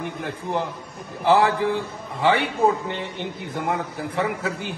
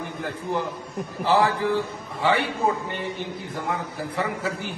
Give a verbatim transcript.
आज high court ने इनकी जमानत कंफर्म कर दी है।